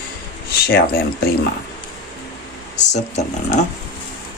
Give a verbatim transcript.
Și avem prima săptămână.